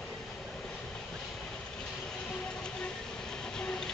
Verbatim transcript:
(no speech)